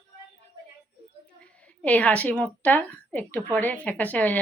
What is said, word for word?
এই হাসি মুখটা একটু পরে ফ্যাকাশে হয়ে যাবে।